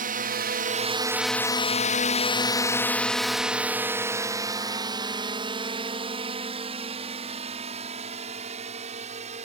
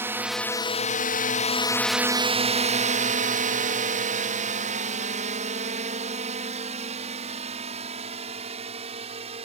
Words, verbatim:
(no speech)